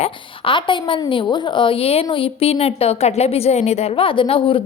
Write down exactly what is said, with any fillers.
ಆ ಟೈಮಲ್ಲಿ ನೀವು ಏನು ಈ ಪೀನಟ್ ಕಡಲೆ ಬೀಜ ಏನಿದೆ ಅಲ್ವಾ ಅದನ್ನು ಹುರಿದು